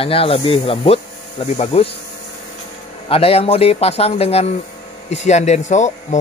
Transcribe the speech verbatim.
hanya lebih lembut, lebih bagus. Ada yang mau dipasang dengan isian Denso,